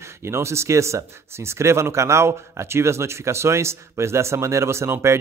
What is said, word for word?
E não se esqueça, se inscreva no canal, ative as notificações, pois dessa maneira você não perde